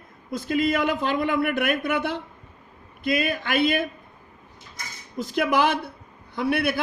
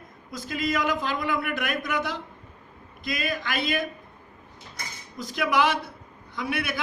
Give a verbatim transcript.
उसके लिए ये वाला फार्मूला हमने ड्राइव करा था के आई ए। उसके बाद हमने देखा